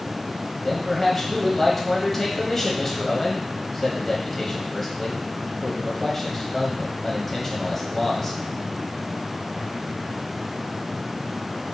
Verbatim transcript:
"Then perhaps you would like to undertake the mission, Mister Owen," said the deputation briskly, with the reflections of unintentional loss.